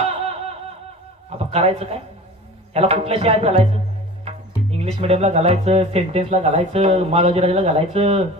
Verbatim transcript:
आता करायचं काय? त्याला कुठल्या शाळेत घालायचं? इंग्लिश मिडियमला घालायचं, सेंटेन्सला घालायचं, महाराजाला घालायचं,